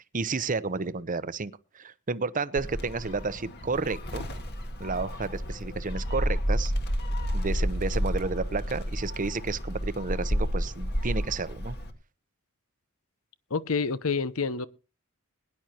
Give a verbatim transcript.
y sí sea compatible con D D R cinco. Lo importante es que tengas el datasheet correcto, la hoja de especificaciones correctas de ese, de ese modelo de la placa, y si es que dice que es compatible con D D R cinco, pues tiene que serlo, ¿no? Ok, ok, entiendo.